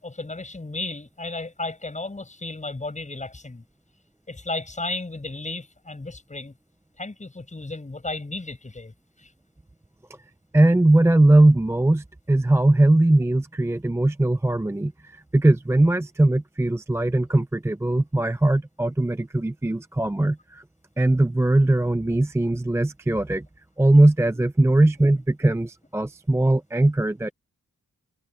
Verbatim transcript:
of a nourishing meal, and I, I can almost feel my body relaxing. It's like sighing with relief and whispering, "Thank you for choosing what I needed today." And what I love most is how healthy meals create emotional harmony. Because when my stomach feels light and comfortable, my heart automatically feels calmer, and the world around me seems less chaotic, almost as if nourishment becomes a small anchor that